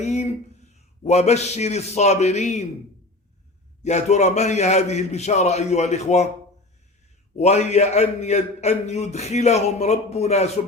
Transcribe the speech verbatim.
وبشر الصابرين. يا ترى ما هي هذه البشارة أيها الإخوة؟ وهي أن يدخلهم ربنا سبحانه